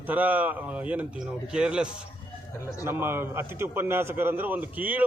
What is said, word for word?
ಥರ ಏನಂತೀವಿ ನಾವು ಕೇರ್ಲೆಸ್. ನಮ್ಮ ಅತಿಥಿ ಉಪನ್ಯಾಸಕರಂದ್ರೆ ಒಂದು ಕೀಳು